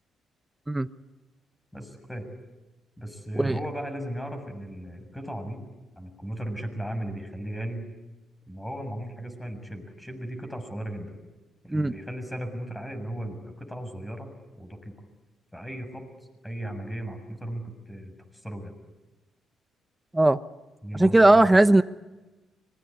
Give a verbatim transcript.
إمم. بس كفاية. بس و هو بقى لازم يعرف إن ال القطعة دي عن الكمبيوتر بشكل عام اللي بيخلّيه غالي، إن هو معمول حاجة اسمها الchip الchip دي قطعة صغيرة جدًا، اللي إمم. بيخلّي سعر الكمبيوتر عالي إن هو القطعة صغيرة ودقيقة، فأي خبط، أي عملية مع الكمبيوتر ممكن ت تخسّره جامد. آه، دي عشان كده نقطة آه، إحنا لازم